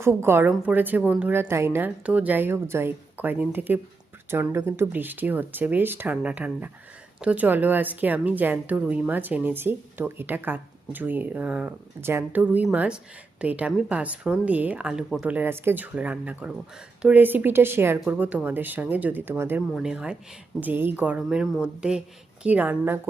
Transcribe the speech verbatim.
খুব গরম পড়েছে বন্ধুরা, তাই না? তো যাই হোক, জয় কয়দিন থেকে প্রচণ্ড কিন্তু বৃষ্টি হচ্ছে, বেশ ঠান্ডা ঠান্ডা। তো চলো, আজকে আমি জ্যান্ত রুই মাছ এনেছি। তো এটা কাট জুই জ্যান্ত রুই মাছ, তো এটা আমি পাঁচফোড়ন দিয়ে আলু পটলের আজকে ঝোল রান্না করব। তো রেসিপিটা শেয়ার করব তোমাদের সঙ্গে, যদি তোমাদের মনে হয় যে এই গরমের মধ্যে কি রান্না